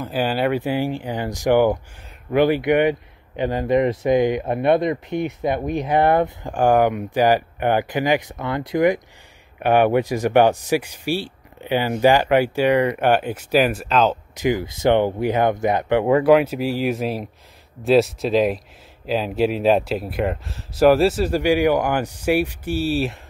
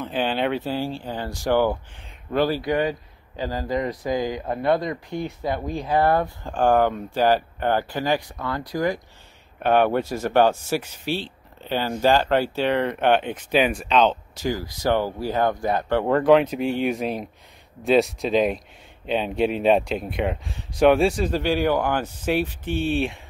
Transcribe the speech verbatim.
and everything, and so really good. And then there's a another piece that we have um, that uh, connects onto it, uh, which is about six feet, and that right there uh, extends out too. So we have that, but we're going to be using this today and getting that taken care of. So this is the video on safety